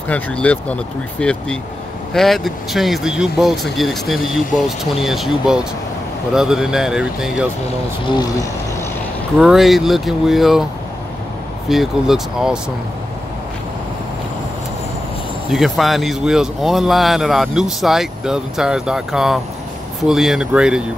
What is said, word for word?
Country lift on the three fifty. Had to change the U-bolts and get extended U-bolts, twenty inch U-bolts. But other than that, everything else went on smoothly. Great looking wheel. Vehicle looks awesome. You can find these wheels online at our new site, dubs and tires dot com. Fully integrated. You